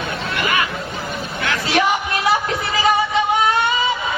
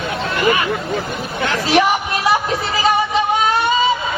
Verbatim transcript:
Siap, Lila, di sini kawan-kawan.